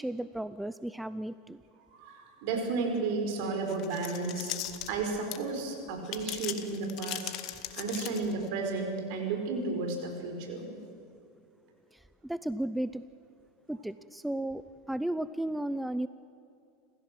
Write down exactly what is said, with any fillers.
appreciate the progress we have made too. Definitely, it's all about balance. I suppose appreciating the past, understanding the present, and looking towards the future. That's a good way to put it. So, are you working on a new